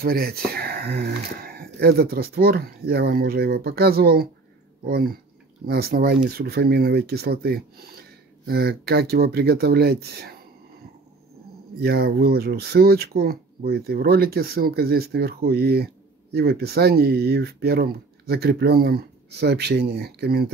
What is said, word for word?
Растворять. Этот раствор, я вам уже его показывал, он на основании сульфаминовой кислоты. Как его приготовлять, я выложу ссылочку, будет и в ролике ссылка здесь наверху, и, и в описании, и в первом закрепленном сообщении, комментарии.